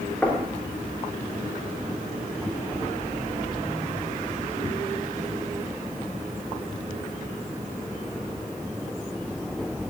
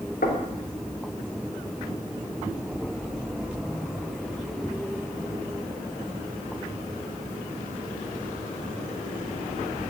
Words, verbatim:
(no speech)